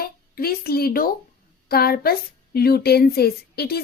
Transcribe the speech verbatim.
Chryslidiocarpus lutensis. It is